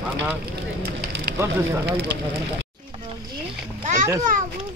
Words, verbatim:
Ana, dobrze.